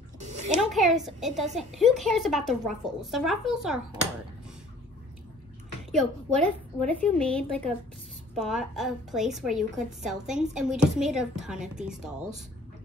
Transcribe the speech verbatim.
They don't care. It doesn't. Who cares about the ruffles? The ruffles are hard. Yo, what if what if you made like a spot, a place where you could sell things, and we just made a ton of these dolls?